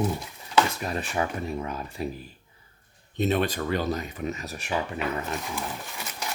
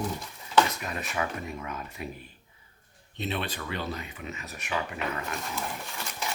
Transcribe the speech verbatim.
Ooh, it's got a sharpening rod thingy. You know it's a real knife when it has a sharpening rod thingy.